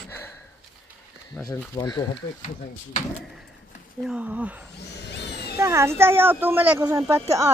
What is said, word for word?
Mä sen vaan tuohon pikkusen kiinni. Joo. Tähän sitä joutuu melkoisen pätkän